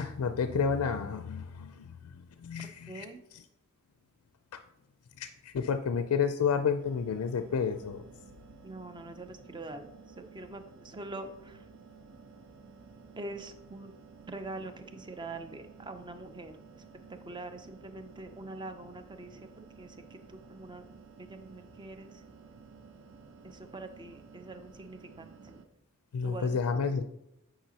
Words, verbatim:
No te creo nada. ¿Por qué? ¿Y por qué me quieres tú dar veinte millones de pesos? No, no, no se los quiero dar. Solo, quiero, ma- solo es un regalo que quisiera darle a una mujer espectacular. Es simplemente un halago, una caricia, porque sé que tú, como una bella mujer que eres, eso para ti es algo insignificante. No, Igual pues que déjame decir.